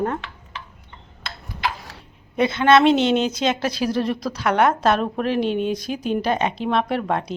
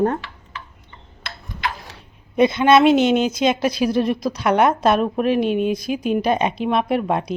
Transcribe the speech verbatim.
না। এখানে আমি নিয়ে নিয়েছি একটা ছিদ্রযুক্ত থালা, তার উপরে নিয়ে নিয়েছি তিনটা একই মাপের বাটি।